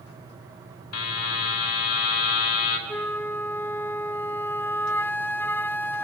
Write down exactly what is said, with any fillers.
(no speech)